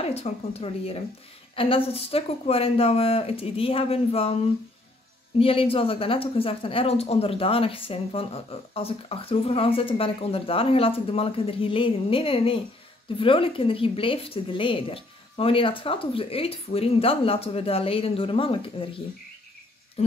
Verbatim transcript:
waarheid van controleren. En dat is het stuk ook waarin dat we het idee hebben van, niet alleen zoals ik daarnet ook gezegd heb, rond onderdanig zijn. Van, als ik achterover ga zitten, ben ik onderdanig en laat ik de mannelijke energie leiden. Nee, nee, nee. De vrouwelijke energie blijft de leider. Maar wanneer dat gaat over de uitvoering, dan laten we dat leiden door de mannelijke energie.